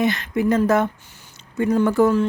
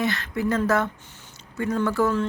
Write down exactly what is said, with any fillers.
പിന്നെന്താ പിന്നെ നമുക്ക്